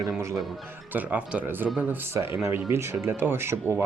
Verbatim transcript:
неможливим. Тож автори зробили все і навіть більше для того, щоб у вас